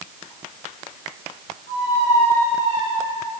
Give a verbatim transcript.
(no speech)